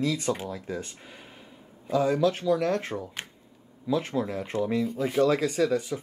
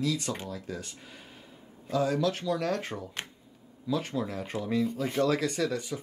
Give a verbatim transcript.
need something like this. Uh, much more natural. Much more natural. I mean, like like I said, that